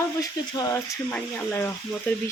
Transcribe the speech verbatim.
অবশ্যই ঝড় আছে মানে আল্লাহর রহমতের